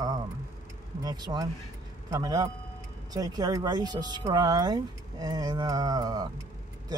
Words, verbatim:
Um, next one coming up. Take care, everybody. Subscribe and uh